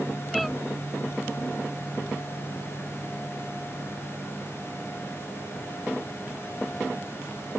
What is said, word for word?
(no speech)